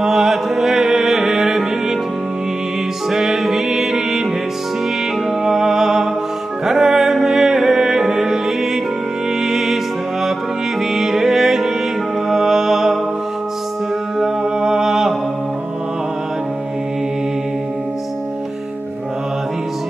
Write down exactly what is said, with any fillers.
Mater mitis et virines sia, Carmelitis da privilegia, Stella Maris, radis